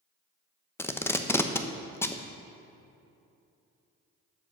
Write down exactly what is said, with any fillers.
(no speech)